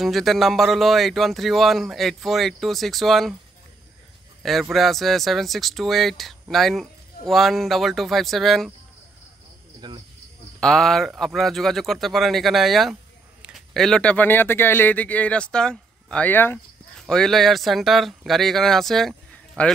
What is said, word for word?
সঞ্জিতের number হলো eight one three one eight four eight two six one, এরপরে আছে seven six two eight nine one double two five seven. আর আপনারা যোগাযোগ করতে পারেন এখানে আইয়া। এইলো টেপানিয়া থেকে আইলে এইদিকে এই রাস্তা আইয়া, ওই হলো এয়ার সেন্টার, গাড়ি এখানে আছে।